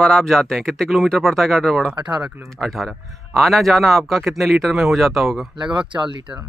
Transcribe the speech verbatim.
और आप जाते हैं, कितने किलोमीटर पड़ता है काटरवाड़ा? अठारह किलोमीटर। अठारह। आना जाना आपका कितने लीटर में हो जाता होगा? लगभग चार लीटर में।